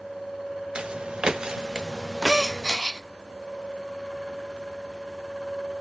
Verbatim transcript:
(no speech)